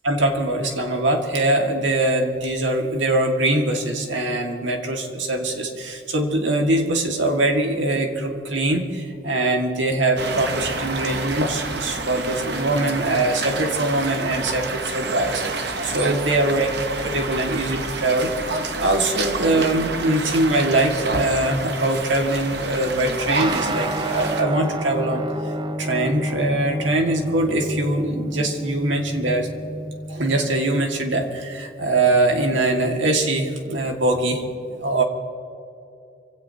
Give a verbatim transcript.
I'm talking about Islamabad. Here, there these are there are green buses and metro s- services. So th- uh, these buses are very uh, cl- clean, and they have proper sitting arrangements for both women, uh, separate for women and separate for guys. So they are very comfortable and easy to travel. Also, um, one thing I like uh, about traveling uh, by train is like uh, I want to travel on train. Tra- train is good if you just you mentioned that just uh, you mentioned that uh, in an A C uh, bogie or